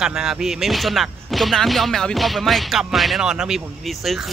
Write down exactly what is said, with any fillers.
กันนะครับพี่ไม่มีชนหนักจมน้ำย้อมแมวพี่ครอบไฟไหม้กลับมาแน่นอนถ้ามีผมยินดีซื้อคืน